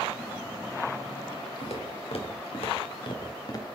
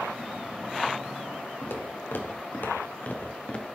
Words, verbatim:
(no speech)